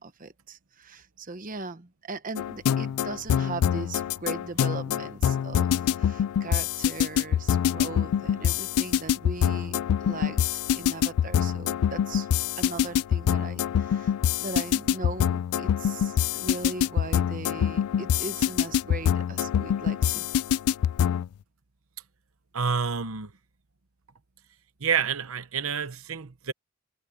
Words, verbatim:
of it. So yeah, and, and it doesn't have these great developments of characters, growth, and everything that we liked in Avatar. So that's another thing that I that I know it's really why they it isn't as great as we'd like to. Um, yeah, and I and I think that